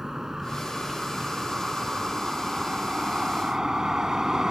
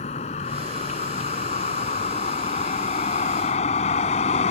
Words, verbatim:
(no speech)